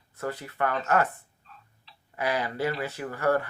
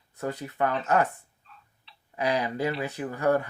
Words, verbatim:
So she found us. And then when she heard